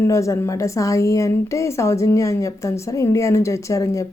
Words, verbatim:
రోజు అనమాట. సాయి అంటే సౌజన్య అని చెప్తాను సార్, ఇండియా నుంచి వచ్చారని చెప్పి